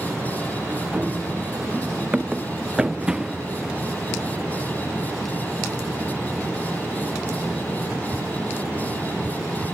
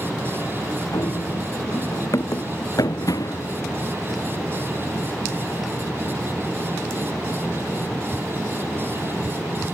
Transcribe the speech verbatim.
(no speech)